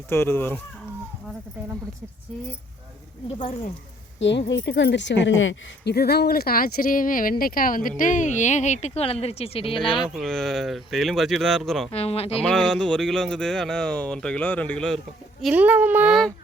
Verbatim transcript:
வருது வரும் மரக்கட்டையெல்லாம் பிடிச்சிருச்சு. இங்கே பாருங்க ஏன் ஹைட்டுக்கு வந்துருச்சு பாருங்க. இதுதான் உங்களுக்கு ஆச்சரியமே. வெண்டைக்காய் வந்துட்டு ஏன் ஹைட்டுக்கு வளர்ந்துருச்சு செடியெல்லாம். டெய்லியும் பறிச்சுட்டு தான் இருக்கிறோம். ஆமாம், வந்து ஒரு கிலோங்குது, ஆனால் ஒன்றரை கிலோ ரெண்டு கிலோ இருக்கும். இல்லாமம்மா